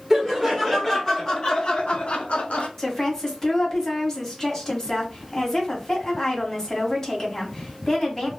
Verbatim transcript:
Sir Francis threw up his arms and stretched himself as if a fit of idleness had overtaken him, then advanced